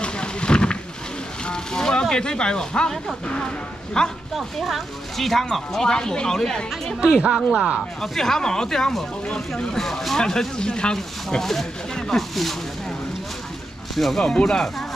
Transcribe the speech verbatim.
我有雞腿排喎，嚇嚇，雞香，雞湯哦，雞湯無熬咧，雞香啦，哦雞香冇，哦雞香冇，睇到雞湯，你又講冇啦。